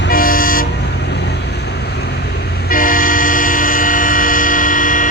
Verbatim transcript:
(no speech)